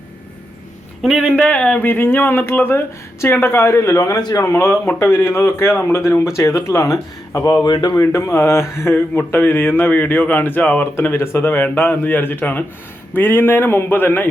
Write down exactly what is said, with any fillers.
ഇനി ഇതിൻ്റെ വിരിഞ്ഞ് വന്നിട്ടുള്ളത് ചെയ്യേണ്ട കാര്യമില്ലല്ലോ, അങ്ങനെ ചെയ്യണം. നമ്മൾ മുട്ട വിരിയുന്നതൊക്കെ നമ്മൾ ഇതിനു മുമ്പ് ചെയ്തിട്ടുള്ളതാണ്. അപ്പോൾ വീണ്ടും വീണ്ടും മുട്ട വിരിയുന്ന വീഡിയോ കാണിച്ച് ആവർത്തന വിരസത വേണ്ട എന്ന് വിചാരിച്ചിട്ടാണ് വിരിയുന്നതിന് മുമ്പ് തന്നെ